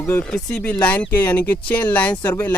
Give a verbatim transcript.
किसी भी लाइन के यानी कि चेन लाइन सर्वे